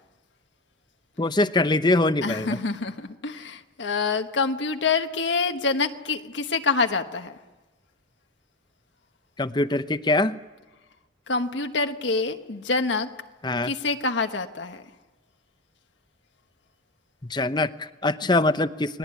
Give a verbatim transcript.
कोशिश कर लीजिए, हो नहीं पाएगा। कंप्यूटर के जनक कि, किसे कहा जाता है? कंप्यूटर के क्या? कंप्यूटर के जनक हाँ। किसे कहा जाता है? जनक, अच्छा मतलब किसने